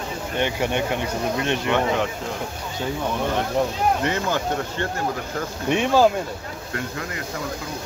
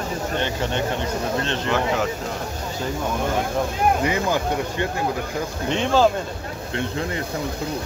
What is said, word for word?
Neka, neka, neka zabilježi ovo. Šta ima? Nema, te rasvjetnimo da časti. Ima mene. Penzionir sam od prvu.